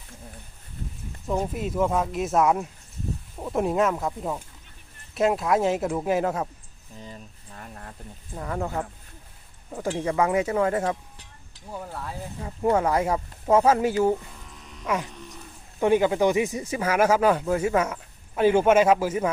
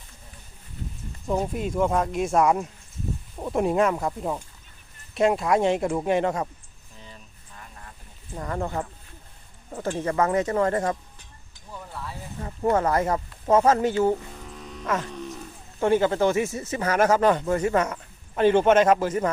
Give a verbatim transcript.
ส่งฟรีทั่วภาคอีสานโอ้ตัวนี้งามครับพี่น้องแข้งขาใหญ่กระดูกใหญ่เนาะครับหนาหนาตัวนี้หนาเนาะครับตัวนี้จะบังเนี่ยจะน้อยด้วยครับงัวหลายครับงัวหลายครับพอพันธุ์มีอยู่อ่ะตัวนี้ก็เป็นตัวที่สิบห้านะครับเนาะเบอร์สิบห้าอันนี้รูปอะไรครับเบอร์สิบห้า